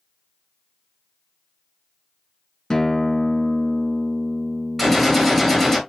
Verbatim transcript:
(no speech)